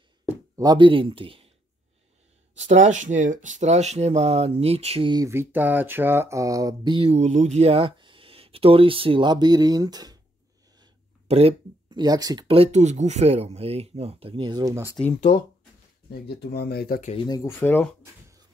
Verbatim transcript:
Labyrinty. Strašne, strašne ma ničí, vytáča a bijú ľudia, ktorí si labyrint pre, jak si pletú s guferom. Hej? No, tak nie zrovna s týmto. Niekde tu máme aj také iné gufero.